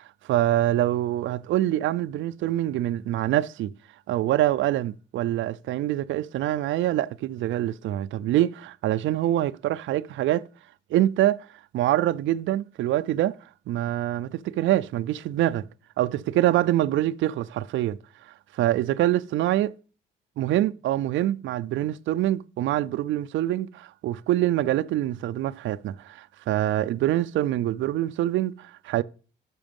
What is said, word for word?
فلو هتقول لي اعمل brainstorming من مع نفسي او ورقة وقلم ولا استعين بذكاء اصطناعي معايا، لا اكيد الذكاء الاصطناعي. طب ليه؟ علشان هو هيقترح عليك حاجات انت معرض جدا في الوقت ده ما ما تفتكرهاش، ما تجيش في دماغك، او تفتكرها بعد ما البروجكت يخلص حرفيا. فالذكاء الاصطناعي مهم، اه مهم مع البرين ستورمنج ومع البروبلم سولفنج وفي كل المجالات اللي بنستخدمها في حياتنا. فالبرين ستورمنج والبروبلم سولفنج